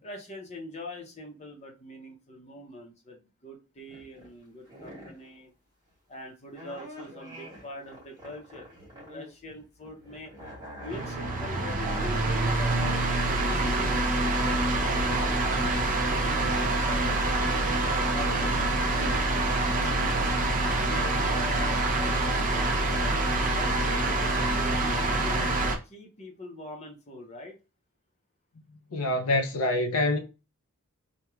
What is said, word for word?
Russians enjoy simple but meaningful moments with good tea and good company, and food is also some big part of the culture. Russian food may look simple but it is very diverse and delicious. Keep people warm and full, right? Yeah, that's right. And